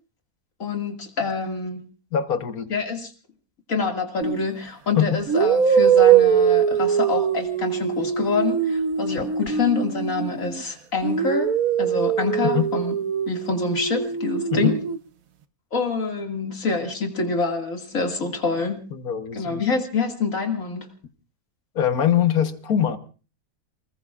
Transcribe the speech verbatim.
Und ähm, Labradoodle. Der ist, genau, Labradoodle. Und der ist äh, für seine Rasse auch echt ganz schön groß geworden, was ich auch gut finde. Und sein Name ist Anchor, also Anker, mhm. vom, wie von so einem Schiff, dieses mhm. Ding. Und ja, ich liebe den über alles. Der ist so toll. Ja, genau. Wie heißt, wie heißt denn dein Hund? Äh, mein Hund heißt Puma.